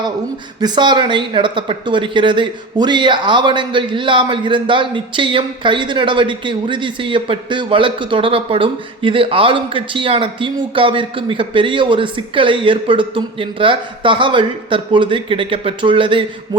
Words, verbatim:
விசாரணை நடத்தப்பட்டு வருகிறது. உரிய ஆவணங்கள் இல்லாமல் இருந்தால் நிச்சயம் கைது நடவடிக்கை உறுதி செய்யப்பட்டு வழக்கு தொடரப்படும். இது ஆளும் கட்சியான திமுகவிற்கு மிகப்பெரிய ஒரு சிக்கலை ஏற்படுத்தும் என்ற தகவல் தற்பொழுது கிடைக்கப்பெற்றுள்ளது.